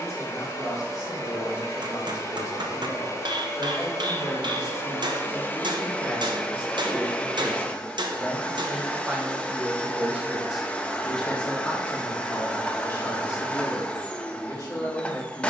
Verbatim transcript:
It's enough for us to say what it is about this person today. But I think there is two the two key categories here in person. One is the final fear to those risks, which can somehow turn into powerful responsibility. Which level might be